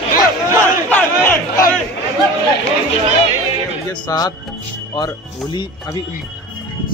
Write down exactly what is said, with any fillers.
ये साथ और होली अभी